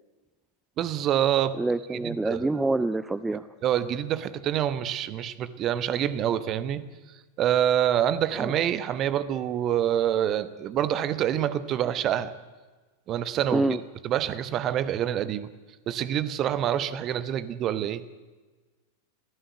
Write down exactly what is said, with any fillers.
بالظبط. لكن الجديد القديم هو اللي فظيع. هو الجديد ده في حتة تانية، ومش مش برت... يعني مش عاجبني قوي، فاهمني؟ آه عندك اه. حماية حماية برضو. آه برضو حاجات قديمة كنت بعشقها وانا في ثانوي وكده، امم. كنت بعشق حاجة اسمها حماية في الاغاني القديمة. بس الجديد الصراحة ما اعرفش في حاجة نازلها جديد ولا ايه.